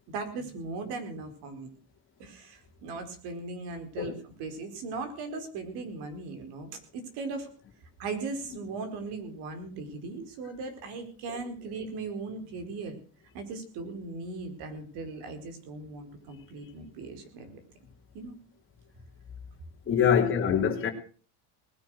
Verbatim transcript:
That is more than enough for me. Not spending until for basic. It's not kind of spending money, you know. It's kind of I just want only one degree so that I can create my own career. I just don't need until I just don't want to complete my PhD and everything. You know. Yeah, I can understand.